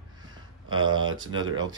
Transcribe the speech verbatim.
Uh, it's another L T